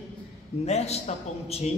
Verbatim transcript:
nesta pontinha